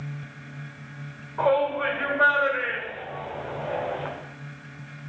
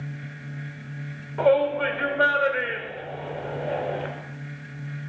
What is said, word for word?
Oh, the humanities!